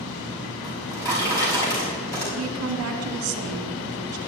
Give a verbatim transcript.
You come back to the same.